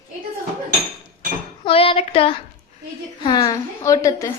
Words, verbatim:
ওই আরেকটা, হ্যাঁ ওটাতে